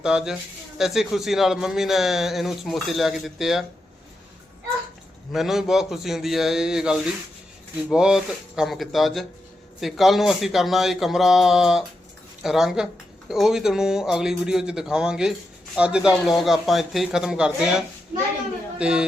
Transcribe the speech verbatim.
ਤਾਂ ਅੱਜ ਐਸੀ ਖੁਸ਼ੀ ਨਾਲ ਮੰਮੀ ਨੇ ਇਹਨੂੰ ਸਮੋਸੇ ਲਿਆ ਕੇ ਦਿੱਤੇ ਆ। ਮੈਨੂੰ ਵੀ ਬਹੁਤ ਖੁਸ਼ੀ ਹੁੰਦੀ ਹੈ ਇਹ ਗੱਲ ਦੀ ਵੀ ਬਹੁਤ ਕੰਮ ਕੀਤਾ ਅੱਜ। ਤੇ ਕੱਲ ਨੂੰ ਅਸੀਂ ਕਰਨਾ ਇਹ ਕਮਰਾ ਰੰਗ, ਉਹ ਵੀ ਤੁਹਾਨੂੰ ਅਗਲੀ ਵੀਡੀਓ 'ਚ ਦਿਖਾਵਾਂਗੇ। ਅੱਜ ਦਾ ਵਲੌਗ ਆਪਾਂ ਇੱਥੇ ਹੀ ਖਤਮ ਕਰਦੇ ਹਾਂ ਤੇ